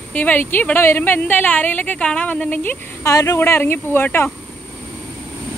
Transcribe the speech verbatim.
ഈ വഴിക്ക്. ഇവിടെ വരുമ്പോൾ എന്തായാലും ആരെങ്കിലുമൊക്കെ കാണാൻ വന്നിട്ടുണ്ടെങ്കിൽ അവരുടെ കൂടെ ഇറങ്ങി പോവാം കേട്ടോ.